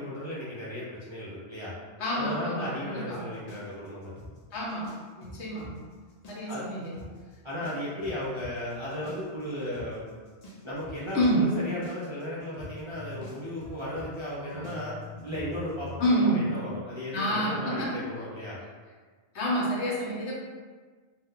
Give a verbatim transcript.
குடும்பத்துல இன்னைக்கு நெறைய பிரச்சனைகள் இருக்கு இல்லையா? ஆமா. வந்து அதிகமா செலவழிக்கிறாங்க குடும்பங்கள். ஆமா, நிச்சயமா. சரியா சொன்னீங்க. ஆனா அது எப்படி அவங்க அத வந்து குடு நமக்கு என்ன சரியா இருந்தாலும் சில நேரங்கள்ல பாத்தீங்கன்னா அது முடிவுக்கு வர்றதுக்கு அவங்க என்னன்னா இல்ல இன்னொரு பாப்போம் என்ன வரும் அது என்ன இல்லையா? ஆமா, சரியா சொன்னீங்க.